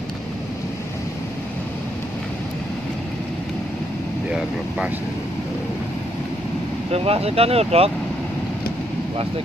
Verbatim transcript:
biar lepas. Sing plastik kan ya, Dok. Plastik